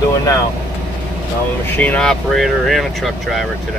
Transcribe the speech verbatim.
Doing now. I'm a machine operator and a truck driver today.